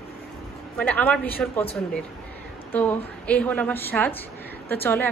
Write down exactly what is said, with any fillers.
মানে আমার ভীষণ পছন্দের। তো এই হলো আমার সাজ। তো চলো